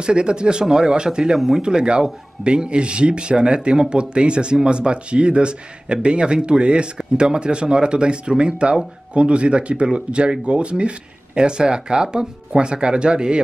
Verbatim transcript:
C D da trilha sonora, eu acho a trilha muito legal, bem egípcia, né? Tem uma potência, assim, umas batidas, é bem aventuresca. Então é uma trilha sonora toda instrumental, conduzida aqui pelo Jerry Goldsmith. Essa é a capa, com essa cara de areia.